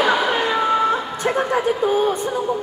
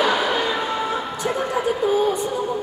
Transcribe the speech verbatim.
최근까지 또 수능